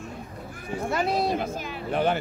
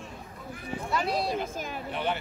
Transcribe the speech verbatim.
Dani.